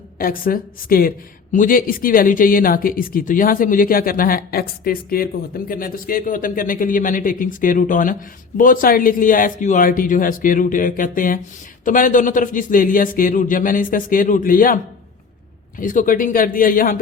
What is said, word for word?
X square, मुझे इसकी value चाहिए ना कि इसकी। तो यहां से मुझे क्या करना है, एक्स के स्क्वायर को खत्म करना है। तो स्क्वायर को खत्म करने के लिए मैंने taking square root on both side लिख लिया, एस क्यू आर टी जो है स्क्वायर रूट कहते हैं। तो मैंने दोनों तरफ जिस ले लिया स्क्वायर रूट, जब मैंने इसका स्क्वायर रूट लिया, इसको कटिंग कर दिया, यहाँ